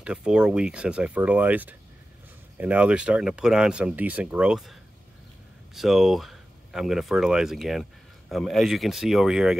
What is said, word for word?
to four weeks since I fertilized, and now they're starting to put on some decent growth. So I'm going to fertilize again. Um, as you can see over here, I got